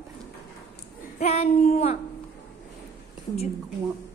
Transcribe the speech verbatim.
Peine-moi. Du coin.